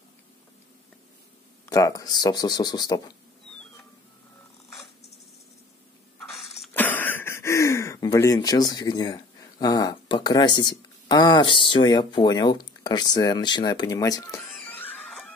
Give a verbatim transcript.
Так, стоп, стоп, стоп, стоп, стоп. Блин, что за фигня? А, покрасить... А, все, я понял. Кажется, я начинаю понимать.